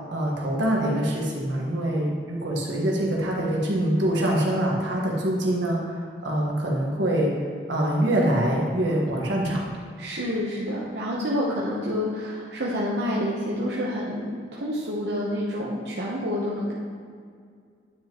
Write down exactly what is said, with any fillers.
呃，头大的一个事情啊。因为如果随着这个它的一个知名度上升啊，它的租金呢，呃，可能会，呃，越来越往上涨。是是的，然后最后可能就剩下的卖的一些都是很通俗的那种全国都能